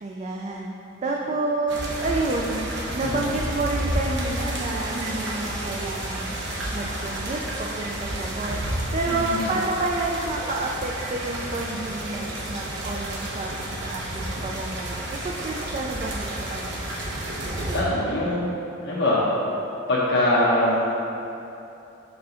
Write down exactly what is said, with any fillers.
Ayan. Tapos, ayun, nabanggit mo rin kanina na kaya nag-commute o punta siya mo. Pero, paano kaya maka-apekto yung convenience ng online shopping ng ating pamamagitan? Ito po siya na ba siya? Yung, ano ba, pagka